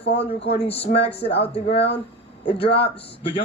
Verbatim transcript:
phone recording smacks it out the ground, it drops. The young